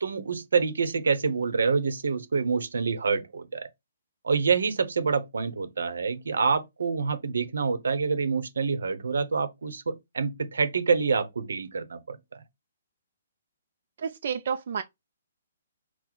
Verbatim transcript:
तुम उस तरीके से कैसे बोल रहे हो जिससे उसको इमोशनली हर्ट हो जाए। और यही सबसे बड़ा पॉइंट होता है कि आपको वहाँ पे देखना होता है कि अगर इमोशनली हर्ट हो रहा है तो आपको उसको एम्पैथेटिकली आपको डील करना पड़ता है। तो स्टेट ऑफ माइंड